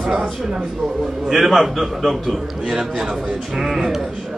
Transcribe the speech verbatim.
Yeah, them have dub too. Yeah, them play enough for your children.